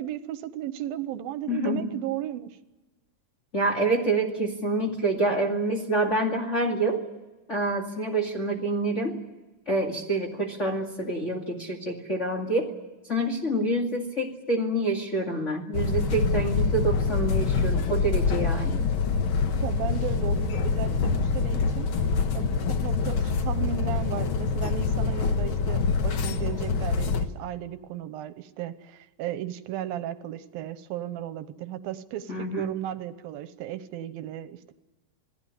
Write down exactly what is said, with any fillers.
bir fırsatın içinde buldum. Ha dedim, demek ki doğruymuş. Ya evet evet kesinlikle. Ya, mesela ben de her yıl e, sene başında dinlerim. E, işte koçlar nasıl bir yıl geçirecek falan diye. Sana bir şey diyeyim, yüzde seksenini yaşıyorum ben. Yüzde seksen, yüzde doksanını yaşıyorum. O derece yani. Ya ben de öyle oluyor. Özellikle bu sene için çok nokta tahminler var. Mesela Nisan ayında işte başına gelecekler, işte ailevi konular, işte e, ilişkilerle alakalı işte sorunlar olabilir. Hatta spesifik yorumlar da yapıyorlar. İşte eşle ilgili, işte